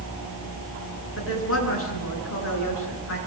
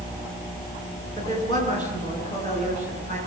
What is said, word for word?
But there's one Russian boy called Alyosha. I